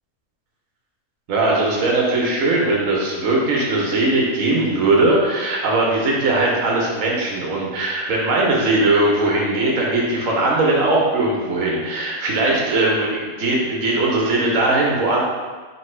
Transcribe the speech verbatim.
Ja, also das wäre natürlich schön, wenn das wirklich eine Seele geben würde, aber wir sind ja halt alles Menschen und wenn meine Seele irgendwo hingeht, dann geht die von anderen auch irgendwo hin. Vielleicht ähm, geht, geht unsere Seele dahin, wo